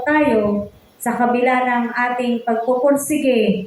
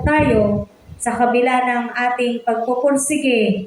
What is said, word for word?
tayo sa kabila ng ating pagpupursige